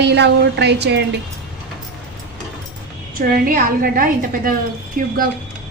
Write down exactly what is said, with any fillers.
ఇలా ట్రై చేయండి. చూడండి ఆలుగడ్డ ఇంత పెద్ద క్యూబ్గా